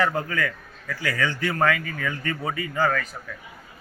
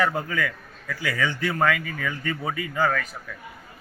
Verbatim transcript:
બગડે એટલે healthy mind in healthy body ન રહી શકે.